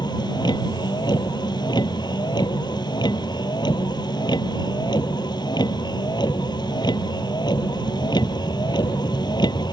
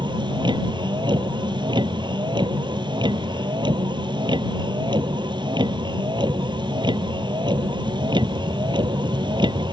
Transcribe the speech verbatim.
(no speech)